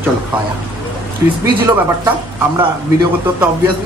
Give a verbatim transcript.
চলো খাওয়া। ক্রিসপি ছিল ব্যাপারটা, আমরা ভিডিও করতে করতে অবভিয়াসলি